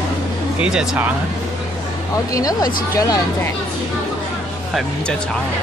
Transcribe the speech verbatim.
幾隻橙啊？我見到佢切咗兩隻。係五隻橙。